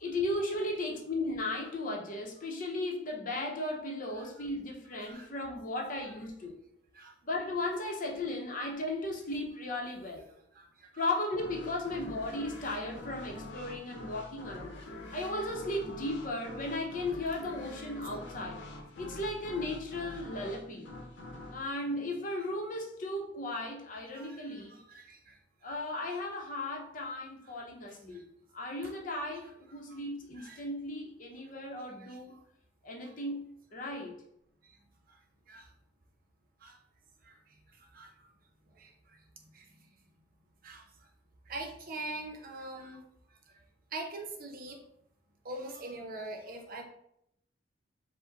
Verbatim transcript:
It usually takes me night to adjust, especially if the bed or pillows feel different from what I used to. But once I settle in, I tend to sleep really well. Probably because my body is tired from exploring and walking around. I also sleep deeper when I can hear the ocean outside. It's like a natural lullaby. And if a room is too quiet, ironically, uh, I have a hard time falling asleep. Are you the type who sleeps instantly anywhere or do anything right? I can um I can sleep almost anywhere if I